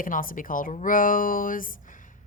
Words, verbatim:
They can also be called Rose,